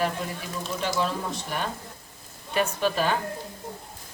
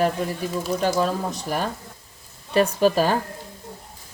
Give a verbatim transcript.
তারপরে দিব গোটা গরম মশলা, তেজপাতা,